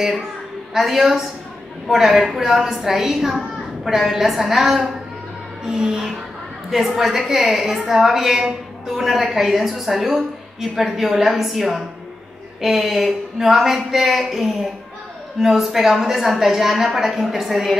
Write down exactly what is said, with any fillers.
a Dios por haber curado a nuestra hija, por haberla sanado, y después de que estaba bien, tuvo una recaída en su salud y perdió la visión. Eh, nuevamente eh, nos pegamos de Santayana para que intercediera